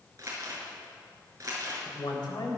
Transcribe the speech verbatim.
One time